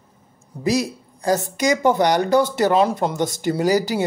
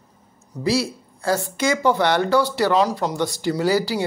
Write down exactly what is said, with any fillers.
B. Escape of aldosterone from the stimulating